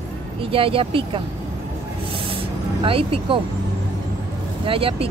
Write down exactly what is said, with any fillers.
Y ya ya pica. Ahí picó. Ya ya pica.